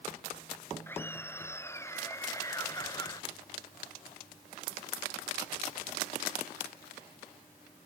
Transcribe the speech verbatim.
(no speech)